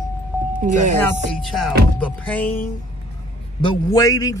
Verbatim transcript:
yes. to have a child. The pain, the waiting